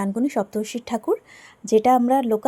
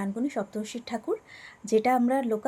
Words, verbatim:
ডানকুনি সপ্তর্ষি ঠাকুর, যেটা আমরা লোকাল